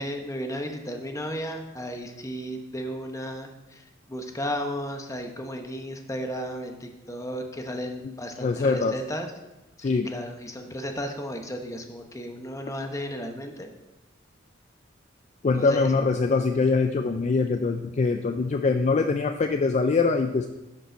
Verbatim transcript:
eh, me vino a visitar mi novia, ahí sí de una buscamos, ahí como en Instagram, en TikTok, que salen bastantes Recetas. recetas. Sí, Sí, claro, y son recetas como exóticas, como que uno no hace generalmente. cuéntame una Entonces, receta así que hayas hecho con ella, que tú, que tú has dicho que no le tenías fe que te saliera y te